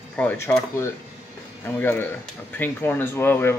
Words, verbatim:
probably chocolate. And we got a, a pink one as well. We have